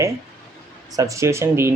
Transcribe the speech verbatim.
substitution దీని